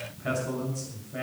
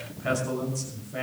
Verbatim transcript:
pestilence, and famine.